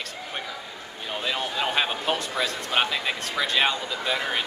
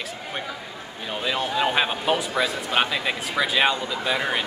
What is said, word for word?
Makes them quicker. You know, they don't they don't have a post presence, but I think they can spread you out a little bit better and